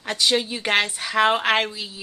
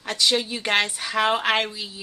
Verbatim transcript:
I'd show you guys how I reuse